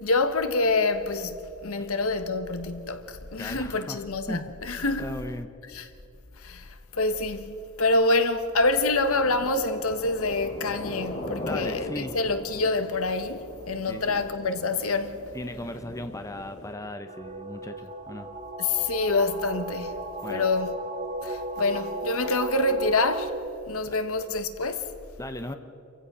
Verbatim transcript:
Yo porque, pues, me entero de todo por TikTok, por chismosa. Está muy bien. Pues sí, pero bueno, a ver si luego hablamos entonces de Kanye, porque Dale, sí. ese loquillo de por ahí, en sí. otra conversación. Tiene conversación para, para dar ese muchacho, ¿o no? Sí, bastante, bueno. pero bueno, yo me tengo que retirar, nos vemos después. Dale, ¿no?